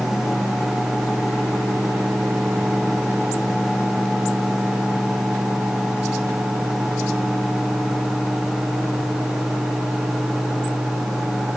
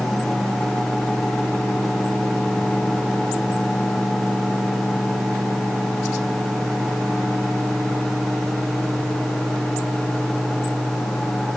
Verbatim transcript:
(no speech)